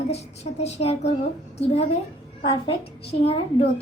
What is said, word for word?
আপনাদের সাথে শেয়ার করব কিভাবে পারফেক্ট সিঙ্গারার ডো